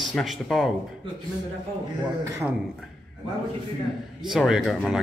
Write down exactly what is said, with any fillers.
Smash the bulb. Look, do you remember that bulb? Yeah. What a cunt. Why would you do that? Yeah. Sorry I got my language.